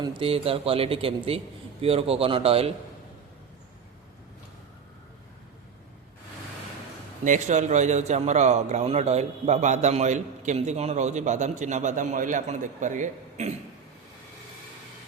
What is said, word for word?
केमती तार क्वालिटी केमती pure coconut oil. Next oil रही जाउछि हमर ग्राउंडनट ऑयल बा बादाम ऑयल। केमती कोन रहउछि बादाम चिना बादाम ऑयल आपण देख पारिए।